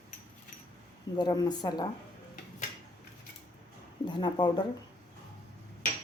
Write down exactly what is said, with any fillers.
गरम मसाला, धना पावडर,